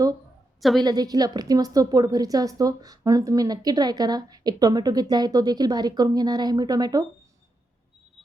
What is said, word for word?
तो चवीला देखील अप्रतिम असतो, पोटभरीचा असतो, म्हणून तुम्ही नक्की ट्राय करा. एक टोमॅटो घेतला आहे, तो देखील बारीक करून घेणार आहे मी टोमॅटो.